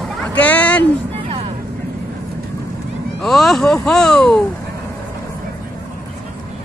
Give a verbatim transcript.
Again. Oh ho ho.